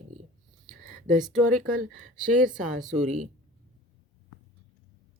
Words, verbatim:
The historical Sher Shah Suri